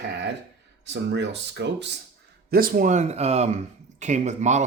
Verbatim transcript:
had some real scopes. This one um, came with model